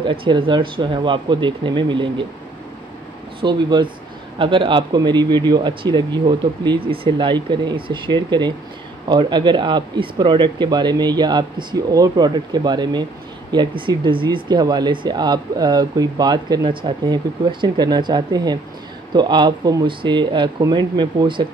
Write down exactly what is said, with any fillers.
अच्छे रिज़ल्ट्स जो हैं वो आपको देखने में मिलेंगे। सो व्यूअर्स, अगर आपको मेरी वीडियो अच्छी लगी हो तो प्लीज़ इसे लाइक करें, इसे शेयर करें, और अगर आप इस प्रोडक्ट के बारे में या आप किसी और प्रोडक्ट के बारे में या किसी डिज़ीज़ के हवाले से आप आ, कोई बात करना चाहते हैं, कोई क्वेश्चन करना चाहते हैं, तो आप वो मुझसे कमेंट में पूछ सकते हैं।